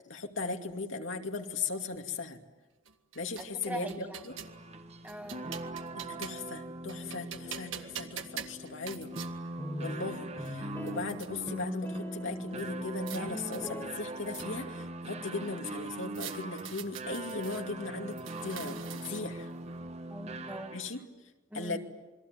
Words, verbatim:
نحط عليها كميه انواع جبن في الصلصه نفسها، ماشي، تحس ان فكرة هي حلوة. بيضه. اه تبقى تحفه تحفه تحفه تحفه تحفه مش طبيعيه والله. وبعد بصي بعد ما تحطي بقى كميه الجبن دي على الصلصه بتسيح كده فيها، حطي جبنه مثلثات بقى، جبنه كريمي، اي نوع جبنه عندك حطيها بتسيح، ماشي. ماشي. قلبي